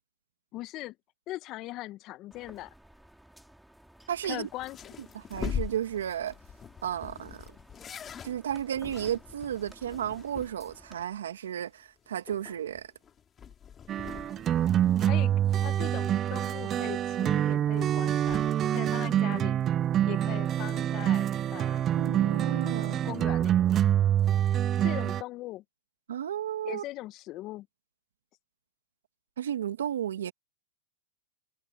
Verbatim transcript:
不是，日常也很常见的。它是一个可观察，还是就是，呃，就是它是根据一个字的偏旁部首猜，还是它就是？可以，它是一种生物，可以吃，也可以观赏，可以放在家里，也可以放在呃公园里。是一种动物，啊，也是一种食物。它是一种动物，也